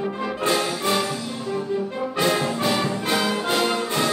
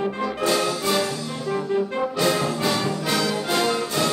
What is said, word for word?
(no speech)